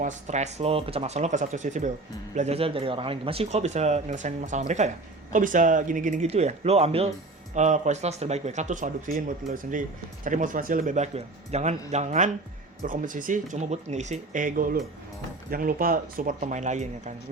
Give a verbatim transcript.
Stres lo, kecemasan lo ke satu sisi dulu. Hmm. Belajar dari orang lain. Gimana sih kok bisa nyelesain masalah mereka ya? Kok bisa gini-gini gitu ya? Lo ambil hmm. uh, kualitas terbaik gue. Terus lo adopsiin buat lo sendiri. Cari motivasi lebih baik gue. Jangan jangan berkompetisi cuma buat ngisi ego lo. Oh. Jangan lupa support pemain lain ya kan.